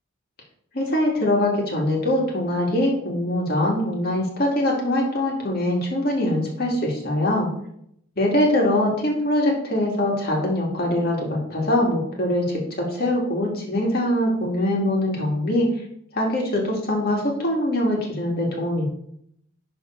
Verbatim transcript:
회사에 들어가기 전에도 동아리, 공모전, 온라인 스터디 같은 활동을 통해 충분히 연습할 수 있어요. 예를 들어, 팀 프로젝트에서 작은 역할이라도 맡아서 목표를 직접 세우고 진행 상황을 공유해 보는 경험이 자기 주도성과 소통 능력을 기르는 데 도움이 돼요.